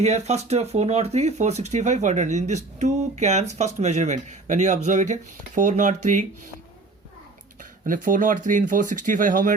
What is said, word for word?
Here first uh, four oh three, four sixty-five, four hundred. In these two cans, first measurement, when you observe it, four oh three and four oh three and four sixty-five, how many